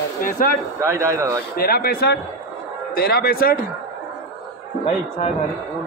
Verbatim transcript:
पैंसठ ढाई ढाई दादा तेरह पैंसठ तेरह पैंसठ भाई इच्छा है भाई।